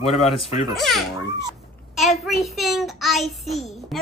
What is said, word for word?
What about his favorite story? Everything I see.